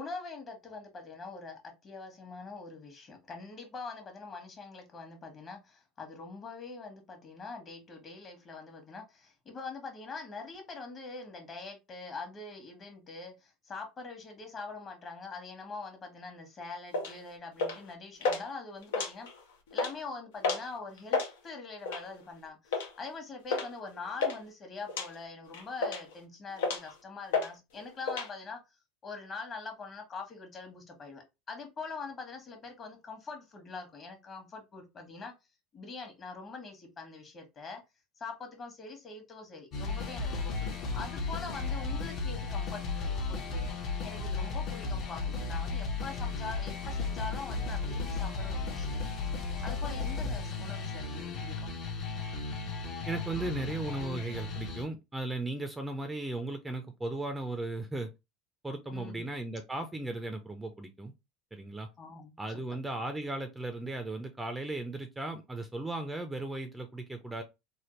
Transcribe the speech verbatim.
உணவுன்றது வந்து பார்த்தீங்கன்னா, ஒரு அத்தியாவசியமான ஒரு விஷயம். கண்டிப்பா வந்து பார்த்தீங்கன்னா, மனுஷங்களுக்கு வந்து பார்த்தீங்கன்னா, அது ரொம்பவே வந்து பார்த்தீங்கன்னா, டே டு டே லைஃப்ல வந்து பார்த்தீங்கன்னா, இப்ப வந்து பார்த்தீங்கன்னா, நெறைய பேர் வந்து இந்த டயட்டு அது இதுன்ட்டு சாப்பிடுற விஷயத்தையே சாப்பிட மாட்றாங்க. அது என்னமோ வந்து பார்த்தீங்கன்னா, இந்த சாலட், கீலட் அப்படின்ட்டு நெறைய விஷயம் இருந்தாலும் அது வந்து பார்த்தீங்கன்னா, எல்லாமே வந்து பார்த்தீங்கன்னா, ஒரு ஹெல்த் ரிலேட்டடா தான் இது பண்றாங்க. அதேமாரி சில பேருக்கு வந்து ஒரு நாள் வந்து சரியா போல, எனக்கு ரொம்ப டென்ஷனா இருக்கு, கஷ்டமா இருக்குன்னா, எனக்கெல்லாம் வந்து பார்த்தீங்கன்னா, ஒரு நாள் நல்லா போனேன்னா, காஃபி குடிச்சாலே பூஸ்டப் ஆயிடுவேன். அதேபோல வந்து பார்த்தீங்கன்னா, சில பேருக்கு வந்து கம்ஃபோர்ட் ஃபுட்லாம் இருக்கும். எனக்கு கம்ஃபோர்ட் ஃபுட் பார்த்தீங்கன்னா, பிரியாணி. நான் ரொம்ப நேசிப்பேன் அந்த விஷயத்த. சாப்பிடறதுக்கும் சரி, செய்யறதுக்கும் சரி. ரொம்பவே எனக்கு ரொம்ப பிடிக்கும். அதுபோல வந்து உங்களுக்கு எது கம்ஃபோர்ட் ஃபுட்? எனக்கு இது ரொம்ப பிடிக்கும்ப்பா. இது நான் வந்து எப்ப சமைச்சாலும் எப்ப செஞ்சாலும் வந்து நான் விரும்பி சாப்பிடுற ஒரு விஷயம். அதுபோல எந்த உணவு சார் உங்களுக்கு பிடிக்கும்? எனக்கு வந்து நெறைய உணவு வகைகள் பிடிக்கும். அதுல நீங்க சொன்ன மாரி உங்களுக்கு எனக்கு பொதுவான ஒரு பொருத்தம் ம். அப்டின்னா, இந்த காஃபிங்கிறது எனக்கு ரொம்ப பிடிக்கும். சரிங்களா? ஆ அது சூப்பர். வந்து ஆதி காலத்துல இருந்தே அது வந்து காலையில எந்திரிச்சா அது சொல்லுவாங்க வெறும் வயித்துல குடிக்கக்கூடாது.